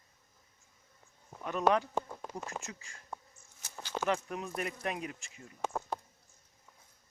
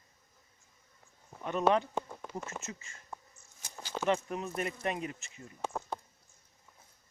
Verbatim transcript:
Arılar bu küçük bıraktığımız delikten girip çıkıyorlar.